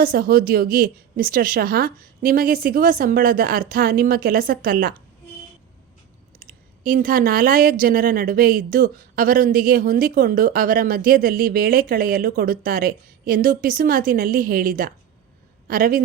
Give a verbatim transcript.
ಸಹೋದ್ಯೋಗಿ ಮಿಸ್ಟರ್ ಶಹಾ, ನಿಮಗೆ ಸಿಗುವ ಸಂಬಳದ ಅರ್ಥ ನಿಮ್ಮ ಕೆಲಸಕ್ಕಲ್ಲ. ಇಂಥ ನಾಲಾಯಕ್ ಜನರ ನಡುವೆ ಇದ್ದು ಅವರೊಂದಿಗೆ ಹೊಂದಿಕೊಂಡು ಅವರ ಮಧ್ಯದಲ್ಲಿ ವೇಳೆ ಕಳೆಯಲು ಕೊಡುತ್ತಾರೆ ಎಂದು ಪಿಸುಮಾತಿನಲ್ಲಿ ಹೇಳಿದ. ಅರವಿಂದ್